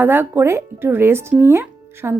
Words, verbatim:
খাওয়া দাওয়া করে একটু রেস্ট নিয়ে সন্ধ্যা